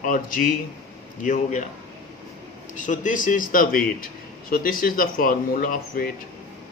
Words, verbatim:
और g ये हो गया. So this is the weight. So this is the formula of weight.